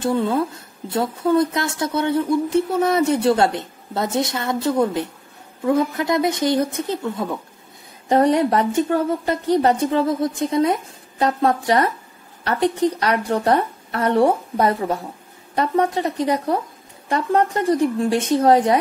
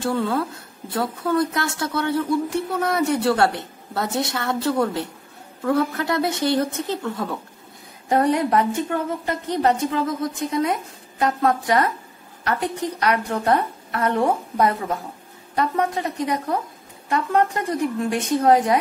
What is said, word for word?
জন্য যখন ওই কাজটা করার জন্য উদ্দীপনা যে যোগাবে বা যে সাহায্য করবে, প্রভাব খাটাবে, সেই হচ্ছে কি প্রভাবক। তাহলে বাহ্যিক প্রভাবকটা কি? বাহ্যিক প্রভাবক হচ্ছে এখানে তাপমাত্রা, আপেক্ষিক আর্দ্রতা, আলো, বায়ু প্রবাহ। তাপমাত্রাটা কি দেখো, তাপমাত্রা যদি বেশি হয়ে যায়